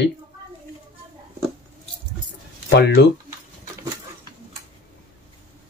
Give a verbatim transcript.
పళ్ళు,